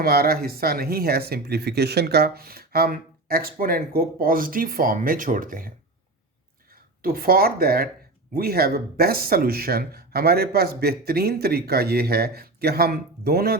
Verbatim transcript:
हमारा हिस्सा नहीं है सिंप्लीफिकेशन का, हम एक्सपोनेंट को पॉजिटिव फॉर्म में छोड़ते हैं। तो for that we have a best solution, हमारे पास बेहतरीन तरीका ये है कि हम दोनों